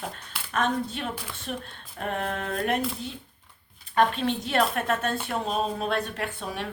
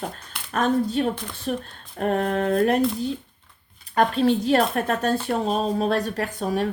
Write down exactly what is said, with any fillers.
à nous dire pour ce euh, lundi après-midi. Alors faites attention hein, aux mauvaises personnes, hein.